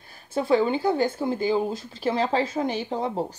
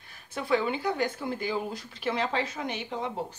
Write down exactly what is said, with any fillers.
Essa foi a única vez que eu me dei o luxo, porque eu me apaixonei pela bolsa.